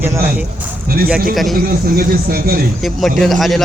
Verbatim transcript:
येणार आहे. या ठिकाणी हे मटेरियल आलेलं